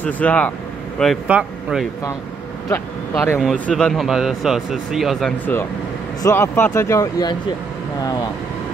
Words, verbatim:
十四号，瑞芳，瑞芳，在八点五十四分，红牌的射十四一二三四哦，十二发再叫宜安线，看看吧。